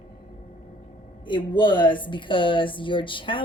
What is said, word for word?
it was because your child